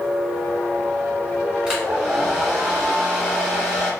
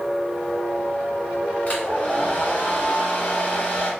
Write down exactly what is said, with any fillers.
(no speech)